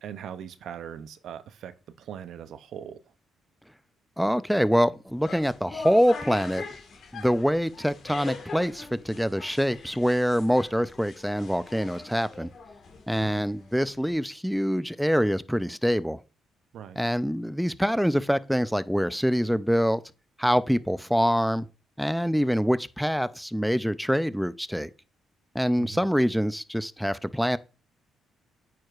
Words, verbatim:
and how these patterns uh, affect the planet as a whole. Okay, well, looking at the whole planet, the way tectonic plates fit together shapes where most earthquakes and volcanoes happen. And this leaves huge areas pretty stable. Right. And these patterns affect things like where cities are built, how people farm, and even which paths major trade routes take. And Hmm. some regions just have to plant